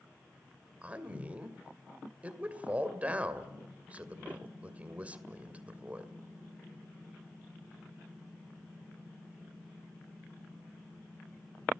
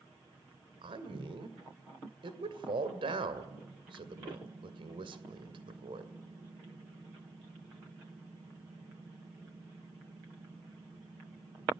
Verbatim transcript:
"I mean, it would fall down," said the man, looking wistfully into the void.